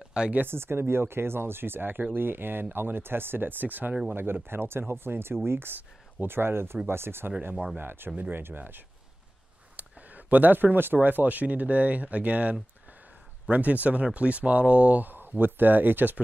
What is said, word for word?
I guess it's going to be okay as long as it shoots accurately, and I'm going to test it at six hundred when I go to Pendleton, hopefully in two weeks. We'll try it at a three by six hundred M R match, a mid-range match. But that's pretty much the rifle I was shooting today. Again, Remington seven hundred police model with the H S